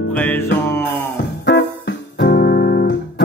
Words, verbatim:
présent.